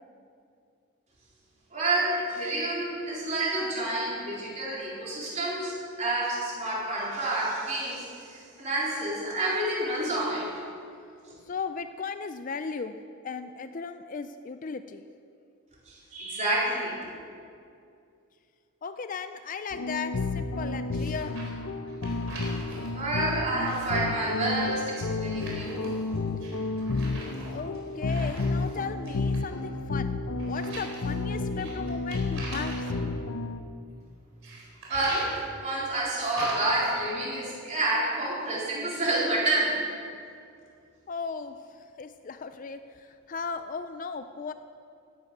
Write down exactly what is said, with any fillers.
Well, Helium is like a giant digital ecosystems, apps, smart contract, games, finances, and everything runs on it. So Bitcoin is value and Ethereum is utility. Exactly. Okay, then I like that simple and clear. Well, I have tried my best explaining you. Okay, now tell me something fun. What's the funniest crypto moment you have seen? Well, once I saw a guy blaming his cat for pressing the sell button. Oh, it's loud. Re- How? Oh no, poor